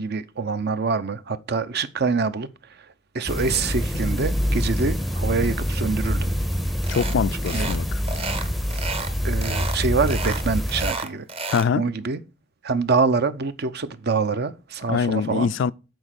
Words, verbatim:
gibi olanlar var mı? Hatta ışık kaynağı bulup S O S şeklinde geceli havaya yakıp söndürürdüm. Çok mantıklı aslında. Ee, şey var ya, Batman işareti gibi. Hı hı. Onun gibi hem dağlara, bulut yoksa da dağlara, sağa sola Aynen. falan İnsan